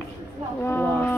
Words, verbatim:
와.